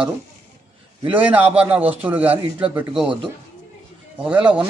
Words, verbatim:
విలువైన ఆభరణ వస్తువులు కానీ ఇంట్లో పెట్టుకోవద్దు. ఒకవేళ ఉన్న